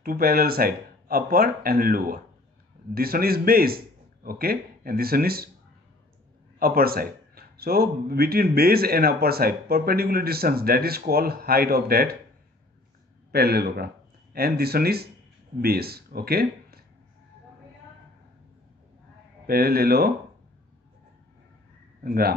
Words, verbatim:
two parallel side, upper and lower. This one is base, okay, and this one is upper side. So between base and upper side, perpendicular distance, that is called height of that parallelogram, and this one is base, okay. Parallelogram.